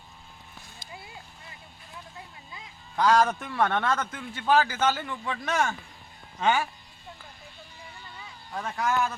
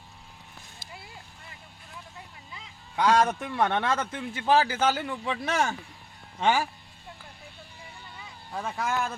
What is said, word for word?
काय आता तुम्ही म्हणा ना, आता तुमची पार्टी चालली उपट ना. हा आता काय आता